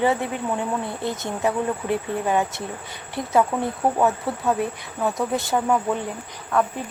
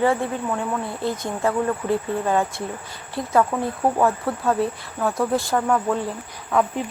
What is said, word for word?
জয়া দেবীর মনে মনে এই চিন্তাগুলো ঘুরে ফিরে বেড়াচ্ছিল। ঠিক তখনই খুব অদ্ভুতভাবে নতবেশ শর্মা বললেন, আব্বি